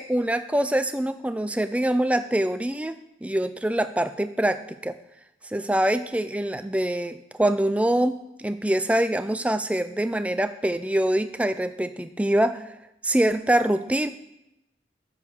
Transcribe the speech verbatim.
una cosa es uno conocer, digamos, la teoría y otra es la parte práctica. Se sabe que en la, de, cuando uno empieza, digamos, a hacer de manera periódica y repetitiva cierta rutina,